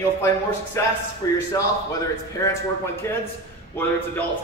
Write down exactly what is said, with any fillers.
You'll find more success for yourself, whether it's parents working with kids, whether it's adults